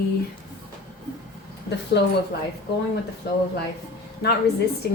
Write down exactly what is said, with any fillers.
the flow of life, going with the flow of life, not resisting